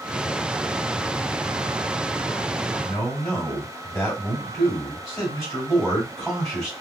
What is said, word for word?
"No, no, that won't do," said Mister Lord cautiously.